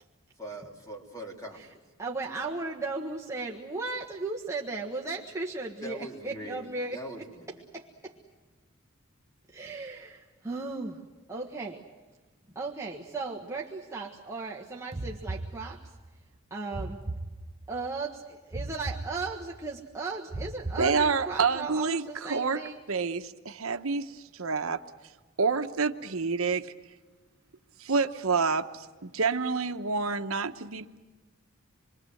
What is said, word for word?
for, for, for the conference. Uh, well, I want to know who said what? Who said that? Was that Trisha or That was me. Mary? That was me. Oh, okay. Okay, so Birkenstocks are, somebody said it's like Crocs. Um, Uggs, is it like Uggs? Because Uggs, isn't Uggs? They are ugly, cork-based, heavy-strapped, orthopedic flip-flops, generally worn not to be